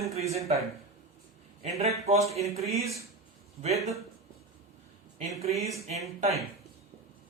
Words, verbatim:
increase in time. Indirect cost increase with increase in time.